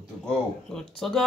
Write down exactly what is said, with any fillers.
Good to go. Good to go.